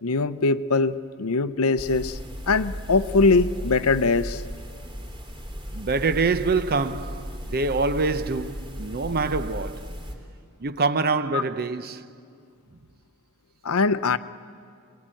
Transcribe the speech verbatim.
new people, new places, and hopefully better days. Better days will come. They always do, no matter what. You come around better days. And